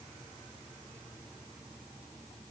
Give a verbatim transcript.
(no speech)